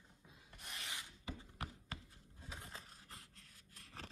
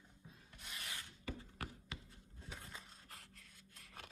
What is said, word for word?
(no speech)